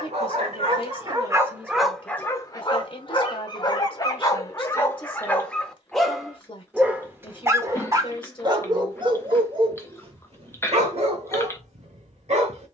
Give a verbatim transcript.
He Pistol had placed the notes in his pocket with that indescribable expression which seemed to say, "Come, reflect. If you repent, there is still time."